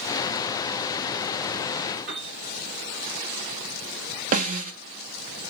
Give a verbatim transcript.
(no speech)